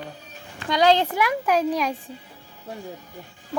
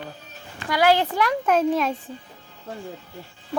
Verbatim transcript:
মেলায় গেছিলাম তাই নিয়ে আইছি।